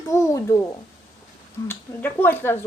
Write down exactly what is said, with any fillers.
буду. Какой-то